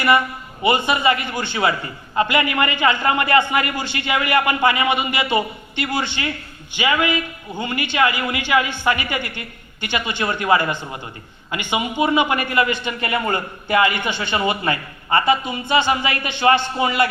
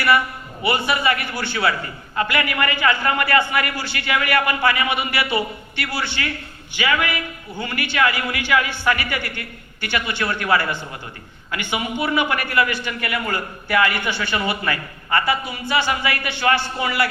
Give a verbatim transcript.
ओलसर जागीच बुरशी वाढते. आपल्या निमाऱ्याच्या अल्ट्रामध्ये असणारी बुरशी ज्यावेळी आपण पाण्यामधून देतो ती बुरशी ज्यावेळी हुमणीची आळी उन्हीची आळी सानिध्यात येते तिच्या त्वचेवरती वाढायला सुरुवात होते आणि संपूर्णपणे तिला वेस्टर्न केल्यामुळे त्या आळीचं शोषण होत नाही. आता तुमचा समजा इथं श्वास कोंडला